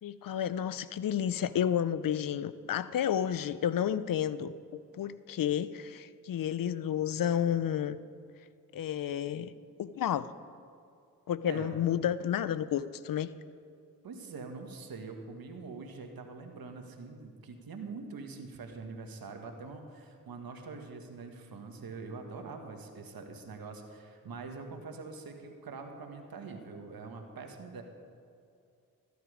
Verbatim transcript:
Sei qual é. Nossa, que delícia. Eu amo beijinho. Até hoje eu não entendo o porquê que eles usam é, o cravo. Porque não É, muda nada no gosto, né? pois é, eu não sei. Eu comi um hoje, aí tava lembrando, assim, que tinha muito isso em festa de aniversário, bateu uma, uma nostalgia, assim, da infância. Eu, eu adorava esse, essa- esse negócio. Mas eu confesso a você que o cravo, pra mim, é terrível. É uma péssima ideia.